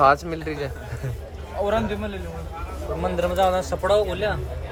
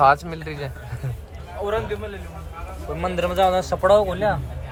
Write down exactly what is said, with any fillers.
आज मिल रही है और मंदिर में जाना सपड़ा खोलिया